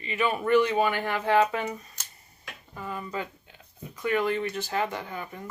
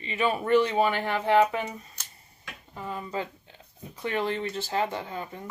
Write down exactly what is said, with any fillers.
you don't really want to have happen, um, but clearly we just had that happen.